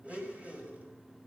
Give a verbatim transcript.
breakthrough